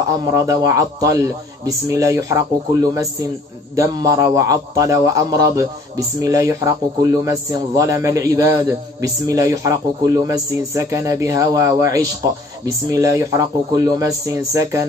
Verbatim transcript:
أمرض وعطل. بسم الله يحرق كل مس دمر وعطل وأمرض. بسم الله يحرق كل مس ظلم العباد. بسم الله يحرق كل مس سكن بهوى وعشق. بسم الله يحرق كل مس سكن